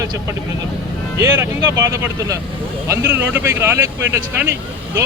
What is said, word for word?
చెప్పండి ప్రజలు ఏ రకంగా బాధపడుతున్నారు. అందరూ రోడ్డుపైకి రాలేకపోయిండొచ్చు, కానీ